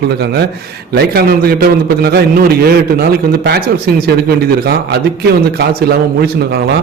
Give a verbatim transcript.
இருக்காங்க. லைக் ஆனதுக்கிட்ட வந்து பார்த்தீங்கன்னாக்கா இன்னொரு ஏழு எட்டு நாளைக்கு வந்து பேட்ச் ஒர்க் சீன்ஸ் எடுக்க வேண்டியது இருக்கான். அதுக்கே வந்து காசு இல்லாமல் முடிச்சுன்னு இருக்காங்களாம்.